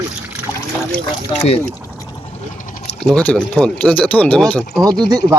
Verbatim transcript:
নুখাতিবেন থন থন যেমন থন